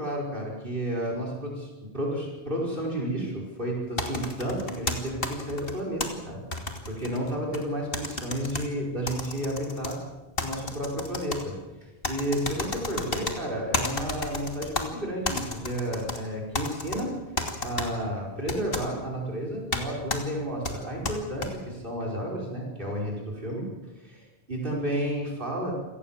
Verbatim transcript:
Claro, cara, que a nossa produ produ produção de lixo foi, assim, tanto que a gente teve que sair do planeta, cara, porque não estava tendo mais condições de da gente habitar o nosso próprio planeta. E se você for ver, cara, é uma mensagem muito grande que, é, que ensina a preservar a natureza. O desenho mostra a importância que são as águas, né, que é o enredo do filme, e também fala